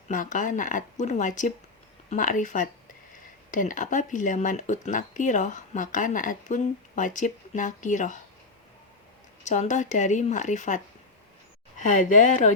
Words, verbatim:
maka na'at pun wajib makrifat. Dan apabila man'ut nakiroh, maka na'at pun wajib nakiroh. Contoh dari makrifat. Hadza